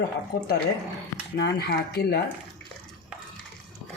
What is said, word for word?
ಹಾಕೋತಾರೆ, ನಾನು ಹಾಕಿಲ್ಲ.